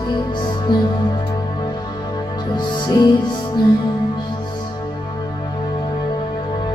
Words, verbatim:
Cisnes, cisnes.